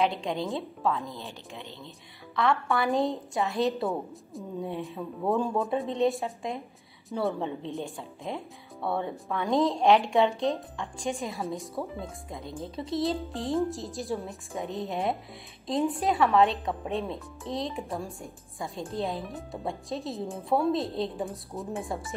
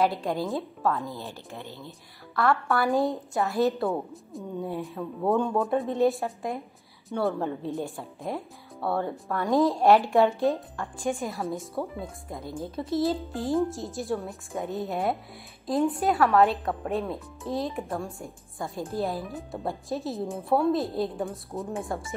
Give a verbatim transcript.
Add करेंगे, पानी add करेंगे। आप पानी चाहे तो वार्म वाटर भी ले सकते हैं, नॉर्मल भी ले सकते हैं। और पानी ऐड करके अच्छे से हम इसको मिक्स करेंगे, क्योंकि ये तीन चीज़ें जो मिक्स करी है इनसे हमारे कपड़े में एकदम से सफ़ेदी आएंगे। तो बच्चे की यूनिफॉर्म भी एकदम स्कूल में सबसे